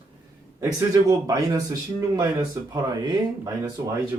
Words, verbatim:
x제곱 마이너스 십육 마이너스 팔 와이 마이너스 y제곱